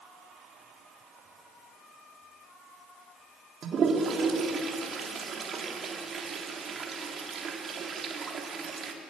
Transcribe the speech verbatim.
(no speech)